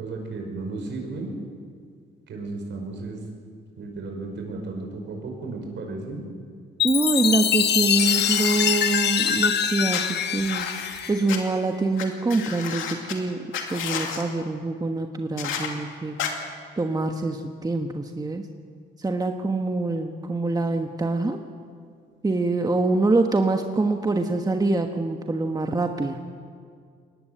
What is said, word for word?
cosa que no nos sirve, que nos estamos es, literalmente matando poco a poco, ¿no te parece? No, y la cuestión es lo, lo que hace que pues uno va a la tienda y compra en vez de que pues uno pase un jugo natural, tiene que tomarse su tiempo, ¿sí ves? Esa es la como, el- como la ventaja, eh, o uno lo toma es como por esa salida, como por lo más rápido.